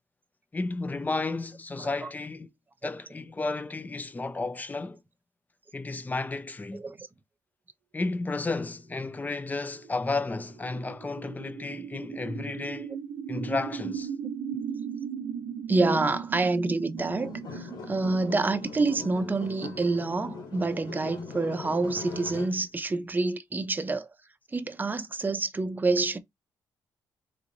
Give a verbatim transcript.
It reminds society that equality is not optional, it is mandatory. Its presence encourages awareness and accountability in everyday interactions. Yeah, I agree with that. Uh, the article is not only a law but a guide for how citizens should treat each other. It asks us to question